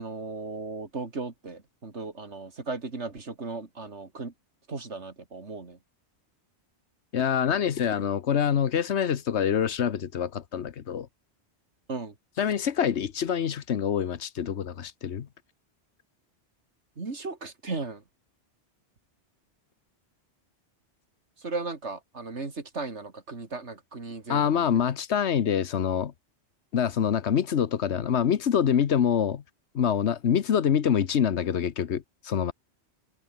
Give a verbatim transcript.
あのー東京って、本当あの、世界的な美食の、あの、国都市だなってやっぱ思うね。いやー、何せ、あの、これあの、ケース面接とかでいろいろ調べてて分かったんだけど、うん。ちなみに世界で一番飲食店が多い街ってどこだか知ってる？飲食店。それはなんか、あの、面積単位なのか、国た、なんか国全ああ、まあ、体で。町単位で、その、だからその、なんか密度とかではな、まあ、密度で見ても、まあおな、密度で見てもいちいなんだけど、結局、その、